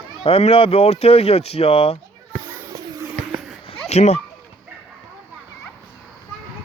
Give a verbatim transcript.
Emre abi ortaya geç ya. Kim o?